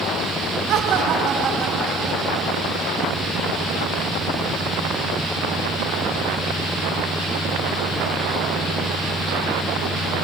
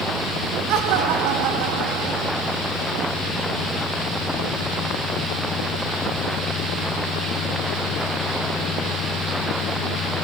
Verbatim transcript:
(no speech)